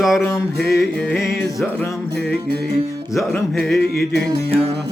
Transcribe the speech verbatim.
Zarım hey, zarım hey, zarım hey dünya.